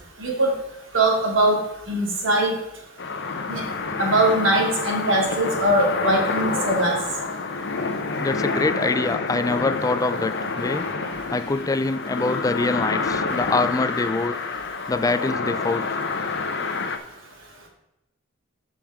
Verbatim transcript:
You could talk about insight about knights and castles or Viking sagas. That's a great idea. I never thought of that way. I could tell him about the real knights, the armor they wore, the battles they fought.